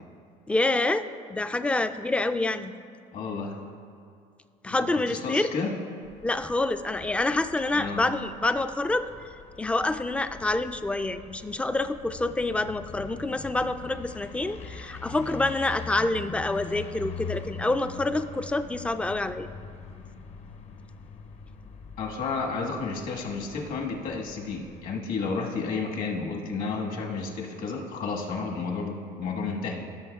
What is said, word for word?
ياه! ده حاجة كبيرة أوي يعني. اه والله. تحضّر انت ماجستير؟ بتخطط كده؟ لأ خالص، أنا يعني أنا حاسة إن أنا اه. بعد م بعد ما أتخرّج يعني هاوقّف إن أنا أتعلّم شوية، يعني مش مش هاقدر آخُد كورسات تاني بعد ما أتخرّج، ممكن مثلًا بعد ما أتخرّج بسنتين أفكّر بقى إن أنا أتعلّم بقى وأذاكر وكده، لكن أول ما أتخرّج آخُد كورسات دي صعبة أوي عليّا. انا بصراحه عايز اخد ماجستير عشان الماجستير كمان بيتقل السي في. يعني انت لو رحتي اي مكان وقلتي ان انا واخد مش عارف ماجستير في كذا، خلاص فاهم الموضوع الموضوع منتهي.